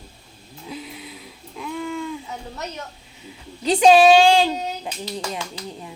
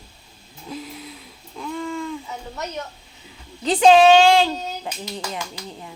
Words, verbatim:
Lumayo. Gising! Ihi yan, ihi yan.